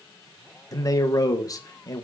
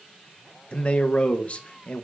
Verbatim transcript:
And they arose and